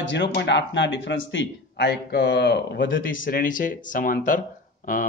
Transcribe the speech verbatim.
zero point આઠના ડિફરન્સથી આ એક વધતી શ્રેણી છે સમાંતર